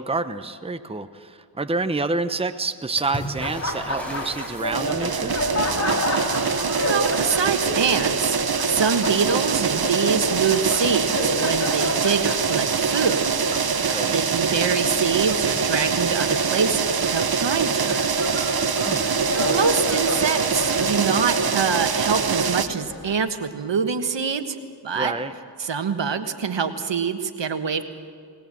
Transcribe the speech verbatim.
gardeners. Very cool. Are there any other insects besides ants that help move seeds around in nature? Well, besides ants, some beetles and bees move seeds when they dig or collect food. They can bury seeds or drag them to other places without trying to. Most insects do not uh, help as much as ants with moving seeds, but right. Some bugs can help seeds get away